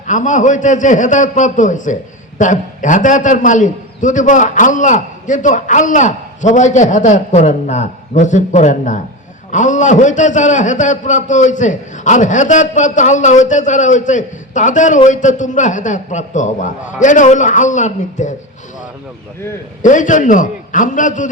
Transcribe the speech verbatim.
আমার হইতে যে হেদায়েত প্রাপ্ত হয়েছে তা হেদায়েতের মালিক যদি আল্লাহ, কিন্তু আল্লাহ সবাইকে হেদায়েত করেন না, নসিব করেন না। আল্লাহ হইতে যারা হেদায়েত প্রাপ্ত হয়েছে আর হেদায়েত প্রাপ্ত আল্লাহ হইতে যারা হয়েছে তাদের হইতে তোমরা হেদায়েত প্রাপ্ত হবা, এটা হলো আল্লাহর নির্দেশ। এই জন্য আমরা যদি